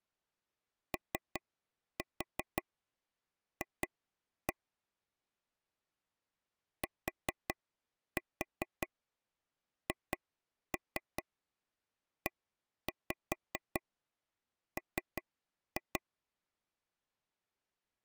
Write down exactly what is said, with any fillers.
(no speech)